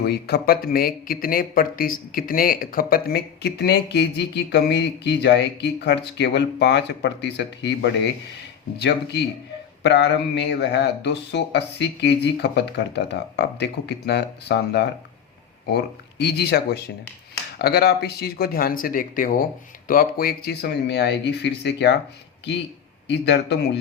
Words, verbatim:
हुई। खपत में कितने प्रति कितने खपत में कितने केजी की कमी की जाए कि खर्च केवल पाँच प्रतिशत ही बढ़े, जबकि प्रारंभ में वह दो सौ अस्सी केजी खपत करता था। अब देखो कितना शानदार और इजी सा क्वेश्चन है। अगर आप इस चीज़ को ध्यान से देखते हो तो आपको एक चीज़ समझ में आएगी फिर से, क्या कि इधर तो मूल्य